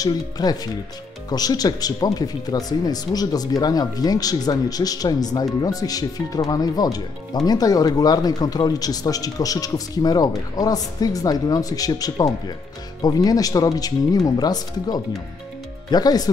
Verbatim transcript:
czyli prefiltr. Koszyczek przy pompie filtracyjnej służy do zbierania większych zanieczyszczeń znajdujących się w filtrowanej wodzie. Pamiętaj o regularnej kontroli czystości koszyczków skimerowych oraz tych znajdujących się przy pompie. Powinieneś to robić minimum raz w tygodniu. Jaka jest